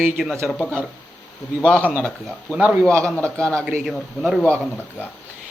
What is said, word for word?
ആഗ്രഹിക്കുന്ന ചെറുപ്പക്കാർ വിവാഹം നടക്കുക, പുനർവിവാഹം നടക്കാൻ ആഗ്രഹിക്കുന്നവർക്ക് പുനർവിവാഹം നടക്കുക,